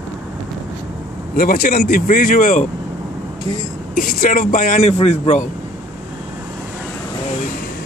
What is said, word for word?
Le va a echar antifreeze, yo veo. ¿Qué? Instead of buy antifreeze, bro.